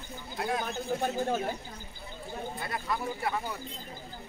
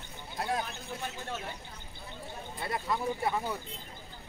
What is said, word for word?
হাঙর উঠছে হাঙর